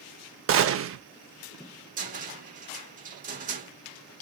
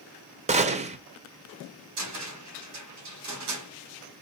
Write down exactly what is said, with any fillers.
(no speech)